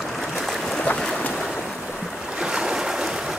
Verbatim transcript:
(no speech)